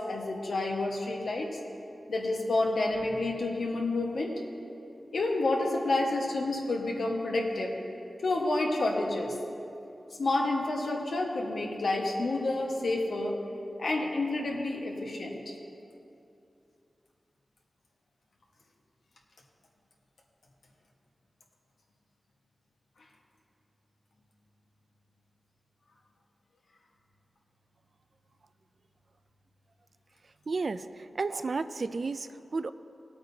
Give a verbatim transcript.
as the drive or streetlights that respond dynamically to human movement. Even water supply systems could become predictive to avoid shortages. Smart infrastructure could make life smoother, safer, and incredibly efficient. Yes, and smart cities would